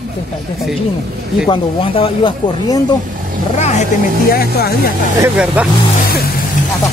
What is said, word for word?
Te está, te está sí. Chino. Y sí. Cuando vos andabas, ibas corriendo, raje, te metía esto así hasta. Es verdad. Hasta